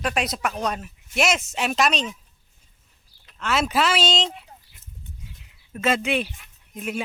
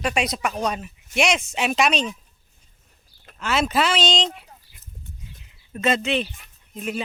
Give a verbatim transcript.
Punta tayo sa pakwan. Yes, I'm coming. I'm coming. Gade.